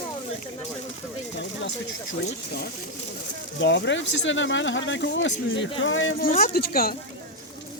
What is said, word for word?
Будь ласка, чуть-чуть, так. Добре, всі стоять нормально, гарненько усміхаємось. Латочка.